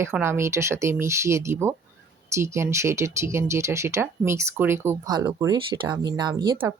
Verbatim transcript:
এখন আমি এটার সাথে মিশিয়ে দিব চিকেন, শেডেড চিকেন যেটা, সেটা মিক্স করে খুব ভালো করে সেটা আমি নামিয়ে তারপর